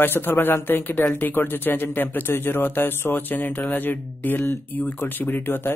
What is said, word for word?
Isothermal जानते हैं कि डेल्टा इक्वल जो चेंज इन टेम्परेचर जीरो होता है, so change in internal energy del you equal CBDT होता है।